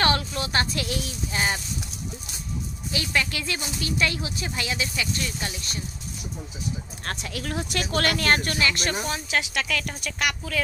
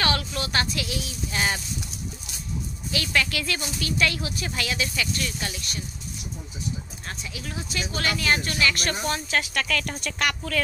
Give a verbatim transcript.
All cloth আছে এই এই প্যাকেজে এবং তিনটাই হচ্ছে ভাইয়াদের ফ্যাক্টরির কালেকশন। আচ্ছা, এগুলো হচ্ছে কোলে নেওয়ার জন্য একশো পঞ্চাশ টাকা। এটা হচ্ছে কাপুরের